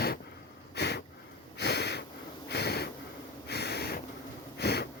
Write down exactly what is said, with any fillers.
you.